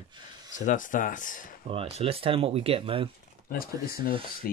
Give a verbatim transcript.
So that's that. Alright, so let's tell them what we get, Mo. Let's put this in a sleeve.